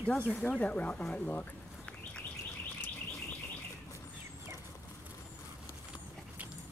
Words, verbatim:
doesn't go that route. All right, look.